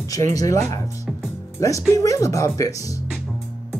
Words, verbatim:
change their lives. Let's be real about this.